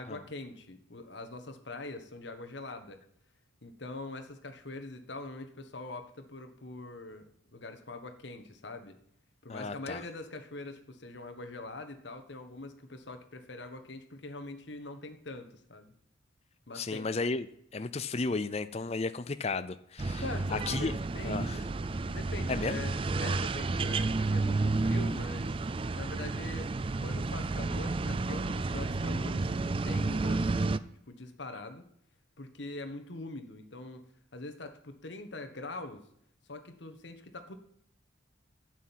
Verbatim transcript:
água quente. As nossas praias são de água gelada. Então, essas cachoeiras e tal, normalmente o pessoal opta por, por lugares com água quente, sabe? Por mais ah, que a tá. maioria das cachoeiras, tipo, sejam água gelada e tal, tem algumas que o pessoal que prefere água quente porque realmente não tem tanto, sabe? Bastante. Sim, mas aí é muito frio aí, né? Então aí é complicado. Ah, Aqui... Depende. Ah. Depende. É mesmo? É, é, depende. É muito frio, mas na verdade, quando faz calor, aqui é tipo, disparado, porque é muito úmido. Então, às vezes tá tipo trinta graus, só que tu sente que tá com